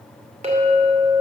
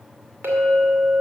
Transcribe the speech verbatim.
(no speech)